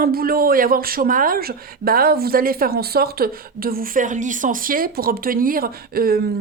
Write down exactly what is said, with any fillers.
un boulot et avoir le chômage, bah, vous allez faire en sorte de vous faire licencier pour obtenir euh,